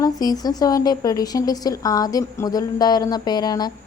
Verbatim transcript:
season സെവൻ്റെ prediction ലിസ്റ്റിൽ ആദ്യം മുതലുണ്ടായിരുന്ന പേരാണ്